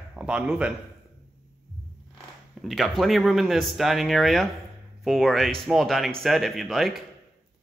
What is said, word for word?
upon move-in. You got plenty of room in this dining area for a small dining set if you'd like.